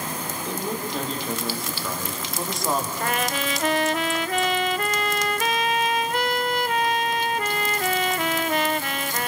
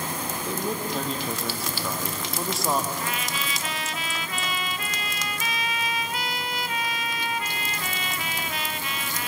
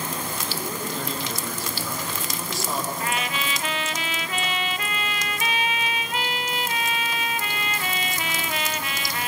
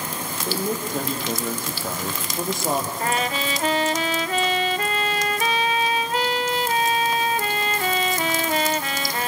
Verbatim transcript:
Tem muita gente nesse carro. Vamos só.